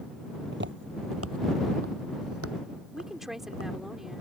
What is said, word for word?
We can trace in Babylonia.